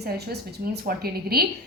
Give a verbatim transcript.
Celsius, which means forty degree